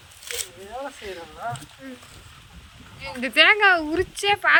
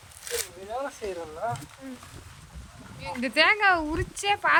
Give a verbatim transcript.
இந்த தேங்காய் உரிச்சே பா